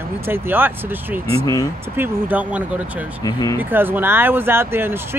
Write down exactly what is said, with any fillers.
We take the arts to the streets, mm-hmm. to people who don't want to go to church. Mm-hmm. Because when I was out there in the street,